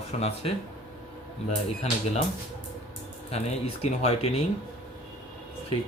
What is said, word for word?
option আছে, আমরা এখানে গেলাম, এখানে স্কিন হোয়াইটেনিং ফ্রি